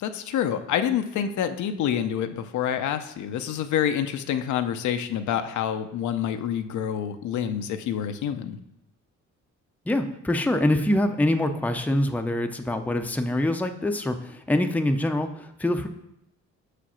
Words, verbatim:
That's true. I didn't think that deeply into it before I asked you. This is a very interesting conversation about how one might regrow limbs if you were a human. Yeah, for sure. And if you have any more questions, whether it's about what if scenarios like this or anything in general, feel free